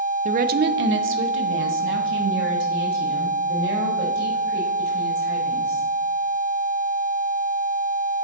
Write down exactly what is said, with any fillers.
The regiment in its swift advance now came nearer to the Antietam, the narrow but deep creek between its high banks.